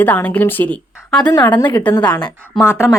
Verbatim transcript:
ഇതാണെങ്കിലും ശരി അത് നടന്നു കിട്ടുന്നതാണ്. മാത്രമല്ല